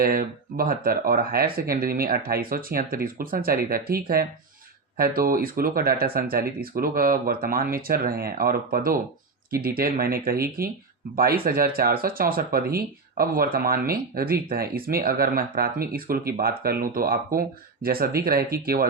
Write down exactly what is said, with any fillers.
बहत्तर और higher secondary में अट्ठाईस सौ छिहत्तर स्कूल संचालित है। ठीक है है तो स्कूलों का डाटा संचालित स्कूलों का वर्तमान में चल रहे हैं और पदों की डिटेल मैंने कही कि बाईस हजार चार सौ चौंसठ पद ही अब वर्तमान में रिक्त है। इसमें अगर मैं प्राथमिक स्कूल की बात कर लूँ तो आपको जैसा दिख रहा है कि केवल